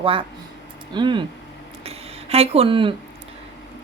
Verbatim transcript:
ว่าอืมให้คุณ